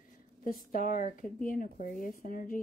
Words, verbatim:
The star could be an Aquarius energy.